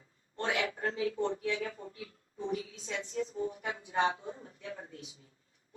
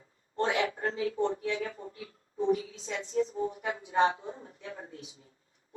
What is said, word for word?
और अप्रैल में रिकॉर्ड किया गया बयालीस डिग्री सेल्सियस, वो होता है गुजरात और मध्य प्रदेश में।